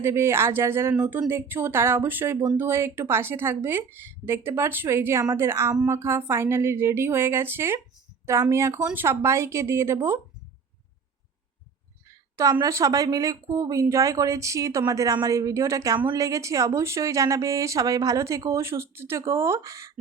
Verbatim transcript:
দেবে। আর যারা যারা নতুন দেখছো তারা অবশ্যই বন্ধু হয়ে একটু পাশে থাকবে। দেখতে পাচ্ছো এই যে আমাদের আম মাখা ফাইনালি রেডি হয়ে গেছে। তো আমি এখন সবাইকে দিয়ে দেব। তো আমরা সবাই মিলে খুব এনজয় করেছি। তোমাদের আমার এই ভিডিওটা কেমন লেগেছে অবশ্যই জানাবে। সবাই ভালো থেকো, সুস্থ থেকো।